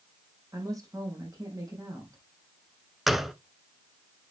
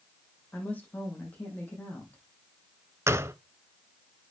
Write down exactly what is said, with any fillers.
I must own I can't make it out.